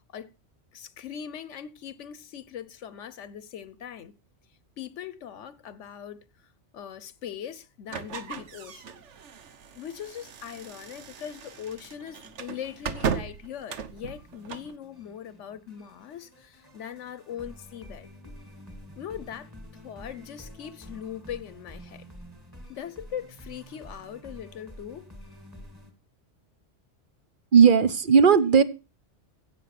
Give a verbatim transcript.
or screaming and keeping secrets from us at the same time. People talk about uh, space than the deep ocean, which is just ironic because the ocean is literally right here, yet we know more about Mars than our own seabed. You know, that thought just keeps looping in my head. Doesn't it freak you out a little too? Yes, you know that